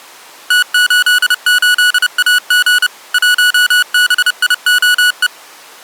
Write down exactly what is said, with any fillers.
(no speech)